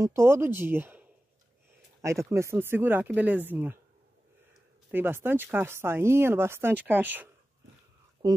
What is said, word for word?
todo dia. Aí tá começando a segurar, que belezinha. Tem bastante cacho saindo, bastante cacho com